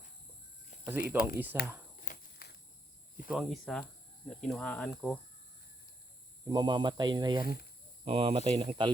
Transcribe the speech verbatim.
Kasi ito ang isa. Ito ang isa na kinuhaan ko. Mamamatay na yan. Mamamatay ng talon.